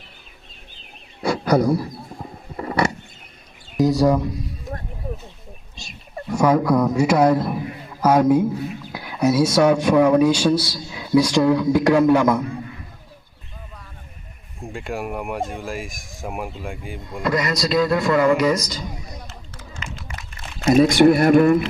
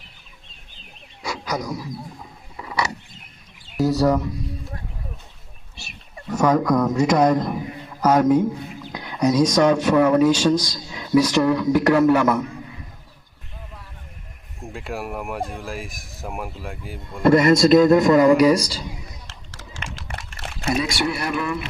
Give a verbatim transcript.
Hello. He is a uh, retired army and he served for our nations, Mister Bikram Lama. Bikram Lama jiulai samman ko lagi bola. Put your hands together for our guest. And next we have a